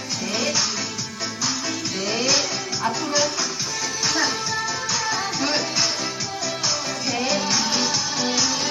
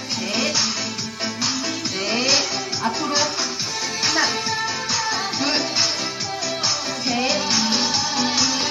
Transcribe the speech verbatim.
네. 네. 앞으로. 하나, 둘, 셋.